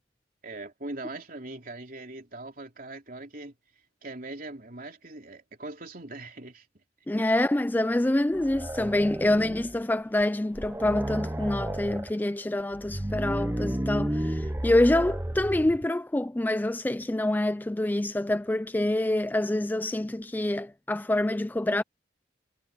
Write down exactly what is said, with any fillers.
É, pô, ainda mais pra mim, cara, engenharia e tal, eu falei, cara, tem hora que, que a média é mais que. É, é como se fosse um dez. É, mas é mais ou menos isso também. Eu, no início da faculdade, me preocupava tanto com nota, eu queria tirar notas super altas e tal. E hoje eu também me preocupo, mas eu sei que não é tudo isso, até porque às vezes eu sinto que a forma de cobrar